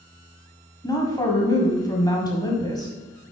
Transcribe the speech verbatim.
Not far removed from Mount Olympus